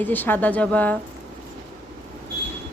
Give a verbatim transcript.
এই যে সাদা জবা,